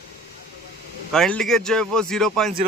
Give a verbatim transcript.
Currently get J F O zero point zero.